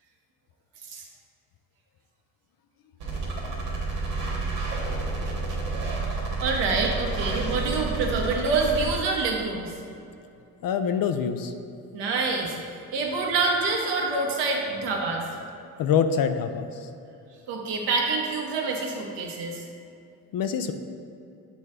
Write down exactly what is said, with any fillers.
Alright, okay. What do you prefer, windows views or living rooms? Uh, Windows views. Nice. Airport lounges or roadside dhabas? Roadside dhabas. Okay, packing cubes or messy suitcases? Messy.